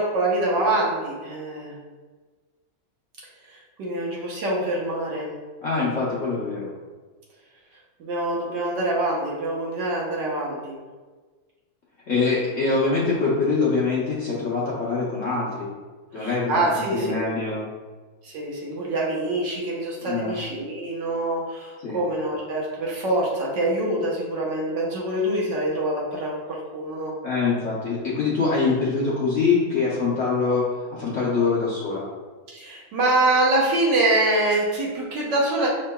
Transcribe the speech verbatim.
La vita va avanti, ehm quindi non ci possiamo fermare. Ah, infatti quello è vero. Dobbiamo dobbiamo andare avanti, dobbiamo continuare ad andare avanti. E e ovviamente in quel periodo ovviamente ti sei trovata a parlare con altri, non è che hai Ah fatto sì, sì. Sì, sì, con gli amici che mi so stati Eh. vicino, Sì. come no, certo, per forza, ti aiuta sicuramente. Penso pure tu ti sarai trovata a parlà con qualcuno, no? Eh, infatti. E quindi tu hai preferito così che affrontarlo affrontare il dolore da sola? Ma alla fine sì, più che da sola